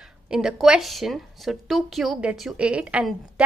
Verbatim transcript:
in the question. So two cube gets you eight, and